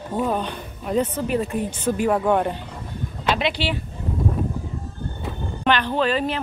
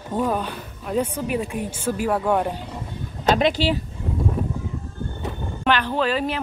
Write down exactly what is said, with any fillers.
Uau, olha a subida que a gente subiu agora. Abre aqui. Uma rua, eu e minha